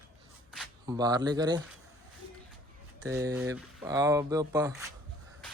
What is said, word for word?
ਬਾਹਰਲੇ ਘਰੇ। ਤੇ ਆ ਆਪਾਂ